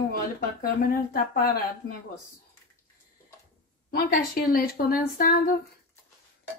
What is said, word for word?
Eu olho pra câmera e tá parado o negócio. Uma caixinha de leite condensado.